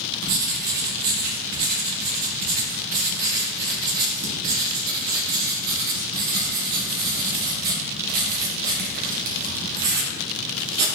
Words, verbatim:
(no speech)